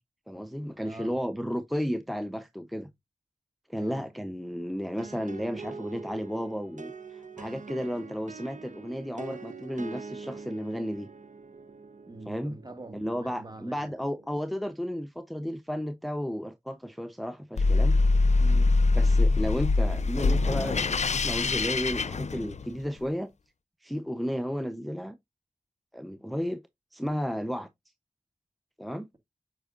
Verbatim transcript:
فاهم قصدي؟ ما كانش اللي اه. هو بالرقي بتاع البخت وكده. كان لا كان يعني مثلا اللي هي مش عارف اغنيه علي بابا و- وحاجات كده. لو انت لو سمعت الاغنيه دي عمرك ما هتقول ان نفس الشخص اللي مغني دي. مم. انا فاهم؟ متابعه اللي هو بعد بحب اعمال. بعد او هو تقدر تقول ان الفتره دي الفن بتاعه ارتقى شويه بصراحه، مفيهاش كلام. مم. بس لو انت بما ان انت بقى تسمع ويجز اللي هي الحاجات الجديده شويه، في اغنيه هو نزلها من قريب اسمها الوعد. تمام.